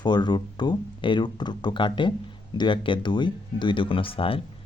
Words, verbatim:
four root two, এই root two root two কাটে, দুই একে দুই, দুই দুগুণ চার,